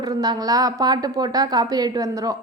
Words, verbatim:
இருந்தாங்களா, பாட்டு போட்டால் காப்பிரைட் வந்துடும்.